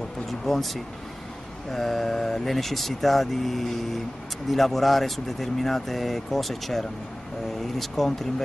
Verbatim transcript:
Dopo Gibbonsi eh, le necessità di, di lavorare su determinate cose c'erano, eh, i riscontri invece